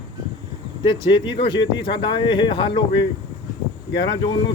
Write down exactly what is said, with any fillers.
ਤੇ ਛੇਤੀ ਤੋਂ ਛੇਤੀ ਸਾਡਾ ਇਹ ਹੱਲ ਹੋਵੇ। ਗਿਆਰਾਂ ਜੂਨ ਨੂੰ